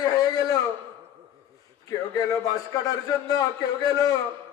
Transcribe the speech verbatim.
হয়ে গেল, কেউ গেল বাঁশ কাটার জন্য, কেউ গেল